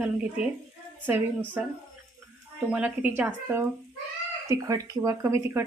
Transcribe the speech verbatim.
घालून घेते चवीनुसार. तुम्हाला किती जास्त तिखट किंवा कमी तिखट